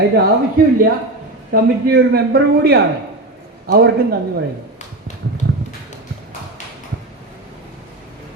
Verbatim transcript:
അതിൻ്റെ ആവശ്യമില്ല. കമ്മിറ്റി ഒരു മെമ്പർ കൂടിയാണ്. അവർക്കും നന്ദി പറയുന്നു.